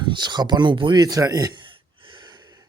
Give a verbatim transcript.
схапанув повітря і